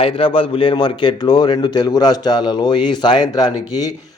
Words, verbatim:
Hyderabad bullion మార్కెట్లో రెండు తెలుగు రాష్ట్రాలలో ఈ సాయంత్రానికి